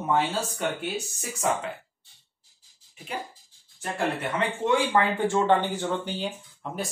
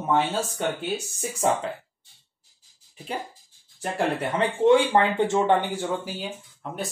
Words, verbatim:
Minus करके six आता है। ठीक है, चेक कर लेते हैं, हमें कोई माइंड पे जोर डालने की जरूरत नहीं है, हमने